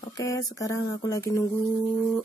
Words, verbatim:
Oke, sekarang aku lagi nunggu